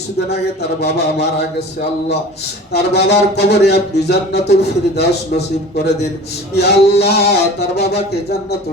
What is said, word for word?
কিছুদিন আগে তার বাবা মারা গেছে। আল্লাহ তার বাবার কবরে আপনি জান্নাতুল ফিরদাউস নসিব করে দিন। ইয়া আল্লাহ তার বাবাকে জান্নাতুল